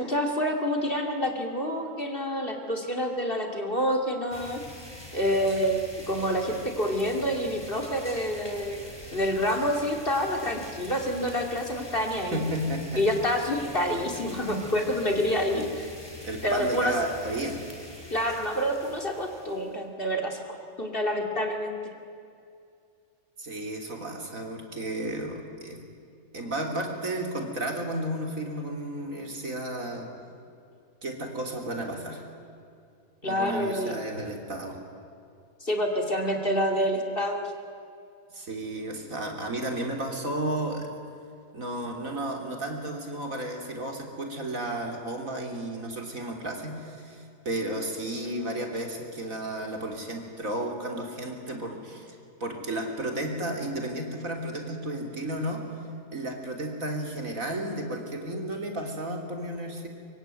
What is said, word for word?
escuchaba afuera cómo tiraban lacrimógenas, las explosiones de la lacrimógena, eh, como la gente corriendo, y mi profe de, del ramo así estaba tranquilo haciendo la clase, no estaba ni ahí. Y yo estaba asustadísima, me acuerdo que me quería ir. El pero después uno, claro, no, pero después uno se acostumbra, de verdad se acostumbra, lamentablemente. Sí, eso pasa, porque eh, en parte del contrato cuando uno firma con una universidad que estas cosas van a pasar. Claro. Con universidades del Estado. Sí, pues especialmente las del Estado. Sí, o sea, a mí también me pasó, no, no, no, no tanto así como para decir, oh, se escuchan la- las bombas y nosotros seguimos clase, pero sí varias veces que la, la policía entró buscando gente por, porque las protestas, independientes fueran protestas estudiantiles o no, las protestas en general de cualquier índole pasaban por mi universidad.